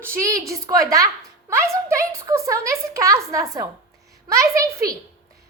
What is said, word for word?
discordar, mas não tem discussão nesse caso, nação. Mas enfim,